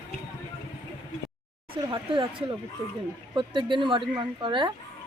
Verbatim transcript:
হাঁটতে যাচ্ছিল প্রত্যেক দিন প্রত্যেক দিনই মর্নিং ওয়াক করে।